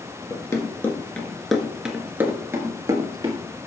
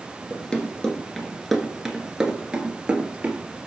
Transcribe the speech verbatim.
(no speech)